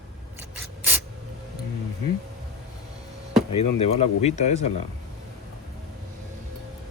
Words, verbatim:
Uh-huh. Ahí donde va la agujita esa, la,